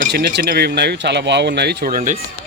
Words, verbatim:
చిన్న చిన్నవి ఉన్నాయి, చాలా బాగున్నాయి చూడండి.